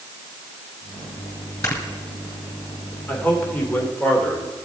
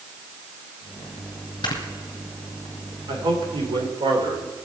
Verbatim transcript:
I hoped he went farther.